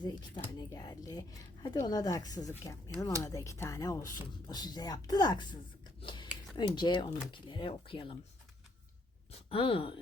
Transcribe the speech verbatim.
Size iki tane geldi. Hadi ona da haksızlık yapmayalım. Ona da iki tane olsun. O size yaptı da haksızlık. Önce onunkileri okuyalım. Aa,